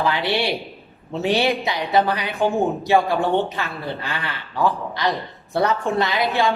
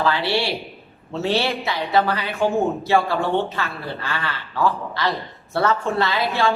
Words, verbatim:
สบายดีวันนี้ไก่จะมาให้ข้อมูลเกี่ยวกับระบบทางเดินอาหารเนาะไอ้สำหรับคนไร้ที่